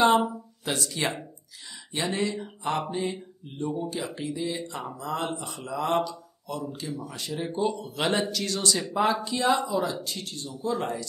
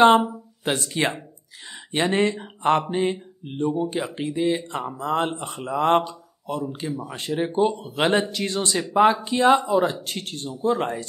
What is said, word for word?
काम तज़किया, यानी आपने लोगों के अकीदे, अमाल, अखलाक और उनके माशरे को गलत चीज़ों से पाक किया और अच्छी चीज़ों को राइज